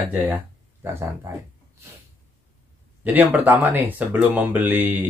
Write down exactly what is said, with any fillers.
aja ya, kita santai. Jadi yang pertama nih, sebelum membeli